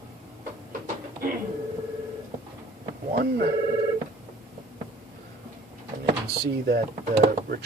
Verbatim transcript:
one. And you can see that the